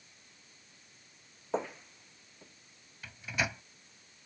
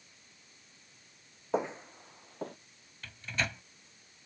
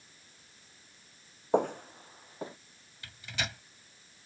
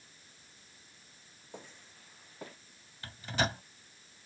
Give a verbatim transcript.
(no speech)